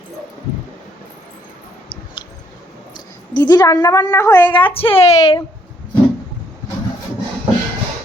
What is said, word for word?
দিদি রান্না বান্না হয়ে গেছে।